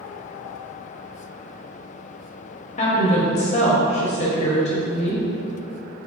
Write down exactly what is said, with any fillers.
Happened of itself, she said irritably.